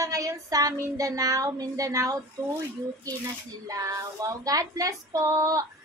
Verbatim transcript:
Ngayon sa Mindanao, Mindanao to U T na sila. Wow, God bless po!